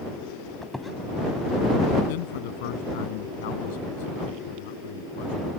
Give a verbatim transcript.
Then for the first time, countless bits of paper not very pleasant.